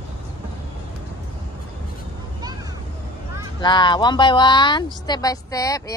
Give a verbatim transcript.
Lah, one by one, step by step.